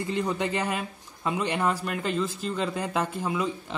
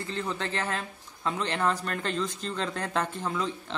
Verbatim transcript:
basically होता क्या है, हम लोग एनहांसमेंट का यूज़ क्यों करते हैं, ताकि हम लोग